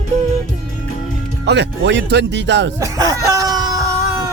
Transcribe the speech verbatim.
Okay, for you twenty dollars.